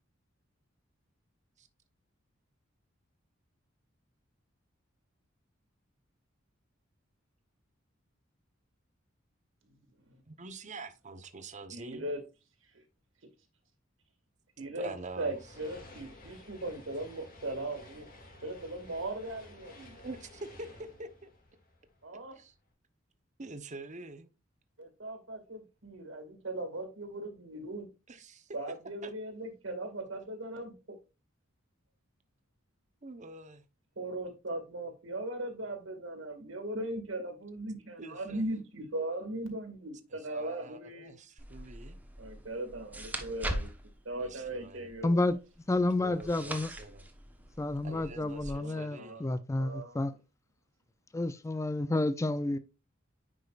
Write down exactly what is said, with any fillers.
روز یه اکانت میسازی؟ تیرت تیرت بله. سگ چرا پیش میکنی؟ چرا م- چرا چرا چرا مار در میاری؟ ها؟ چطوری؟ کسافت پیر از این کلابات یه برو بیرون. باید یه بری یه کلاب واسه بزنم پ- وای پروستات مافیا برات باید بزنم. یه برو این کلاب رو بزنی کنار چه دیگه، چیکار میکنی؟ چه چه خبر خبر؟ خوبی؟ خوبی؟ نوکرتم. ولی خوبه داشتم ایکی عشقم سلام بر میبرم. سلام بر قربونت جوان برم. سلام علی بر رضا جوانان چطوری؟ وطن. سلام عشق من پرچموری